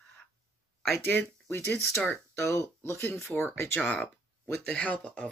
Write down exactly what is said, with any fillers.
I did, we did start, though, looking for a job with the help of